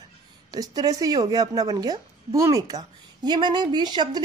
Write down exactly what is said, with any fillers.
तो इस तरह से ये हो गया, अपना बन गया भूमिका। ये मैंने बीस शब्द